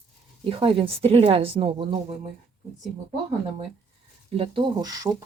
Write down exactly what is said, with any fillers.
І хай він стріляє знову новими цими паганами для того, щоб